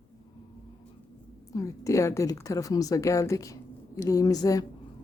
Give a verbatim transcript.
Evet, diğer delik tarafımıza geldik. İliğimize